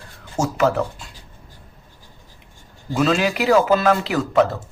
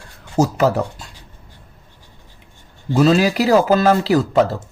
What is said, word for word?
উৎপাদক। গুণনীয়কের অপর নাম কি? উৎপাদক।